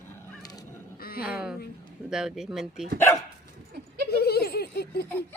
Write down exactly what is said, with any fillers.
जाऊ दे म्हणती.